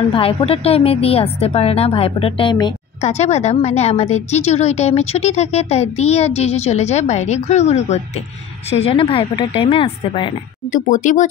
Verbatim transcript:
ভাইফোঁটার টাইমে দিয়ে আসতে পারে না। ভাইফোঁটার টাইমে কাঁচা বাদাম মানে আমাদের জিজুর ওই টাইমে ছুটি থাকে, তাই দিয়ে আর জিজু চলে যায় বাইরে ঘুরু ঘুরু করতে, সেই জন্য ভাইফোঁটার টাইমে আসতে পারে না। কিন্তু প্রতি বছর